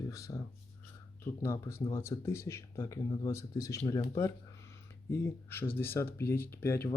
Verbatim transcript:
І все. Тут напис двадцять тисяч, так, він на двадцять тисяч міліампер і шістдесят п'ять ватт.